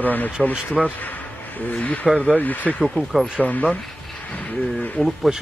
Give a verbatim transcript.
çalıştılar. Ee, yukarıda Yüksekokul Kavşağı'ndan e, Olukbaşı